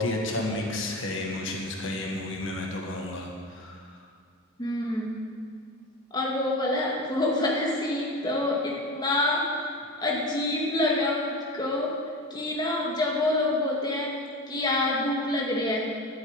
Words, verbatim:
ही अच्छा मिक्स है इमोशंस का ये मूवी में, मैं तो कहूँगा। हुँ। और वो वाला वो वाला सीन तो इतना अजीब लगा मुझको कि ना जब वो लोग बोलते हैं कि यार भूख लग रही है